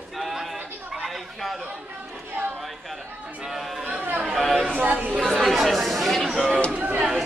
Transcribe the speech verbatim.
Ai cara. Ai cara.